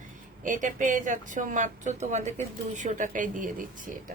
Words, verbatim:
এটা পেয়ে যাচ্ছ মাত্র তোমাদেরকে দুইশো টাকায় দিয়ে দিচ্ছি। এটা